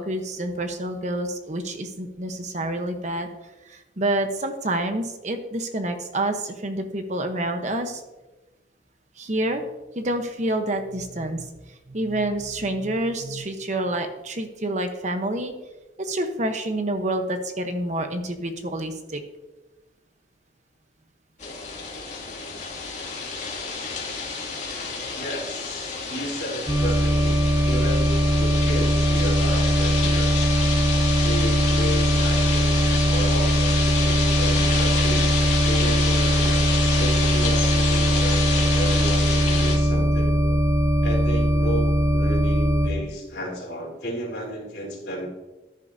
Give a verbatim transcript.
focus on personal goals, which isn't necessarily bad, but sometimes it disconnects us from the people around us. Here, you don't feel that distance. Even strangers treat you like treat you like family. It's refreshing in a world that's getting more individualistic. Yes, you said it perfectly. Even with kids, we are not pressure. They play nicely or almost they something and they grow learning things hands on. Can you imagine kids playing